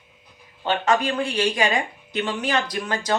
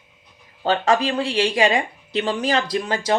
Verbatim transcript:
और अब ये मुझे यही कह रहा है कि मम्मी आप जिम मत जाओ,